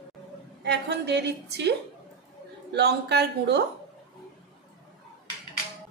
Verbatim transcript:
এখন দিয়ে দিচ্ছি লঙ্কার গুঁড়ো,